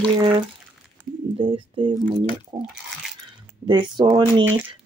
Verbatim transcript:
de este muñeco de Sonic.